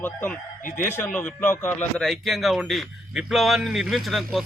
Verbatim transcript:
మొత్తం ఈ దేశంలో విప్లవకారులందరూ ఐక్యంగా ఉండి విప్లవాన్ని నిర్మించడం కోసం